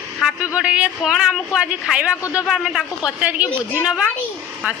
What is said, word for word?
Happy birthday कौन आमको आज खाइबा को दबा आम पचारिकी बुझी नवा।